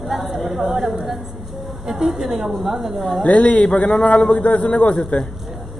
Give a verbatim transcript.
Abundancia, por favor, abundancia. Este tiene abundancia. Leslie, ¿y por qué no nos habla un poquito de su negocio usted?